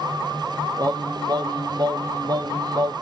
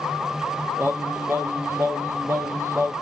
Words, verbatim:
Bum, bum, bum, bum, bum.